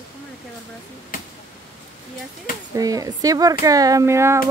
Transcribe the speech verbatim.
¿Cómo le queda el bracito? Y así. Sí, sí, porque mira.